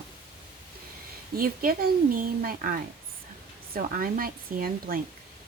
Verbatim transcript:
You've given me my eyes, so I might see and blink,